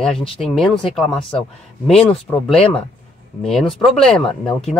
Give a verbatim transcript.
A gente tem menos reclamação, menos problema, menos problema. Não que não